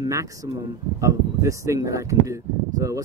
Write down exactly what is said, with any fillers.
maximum of this thing that I can do. So what's